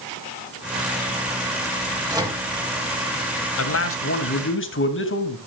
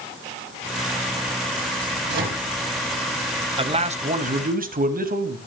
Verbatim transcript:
At last one is reduced to a little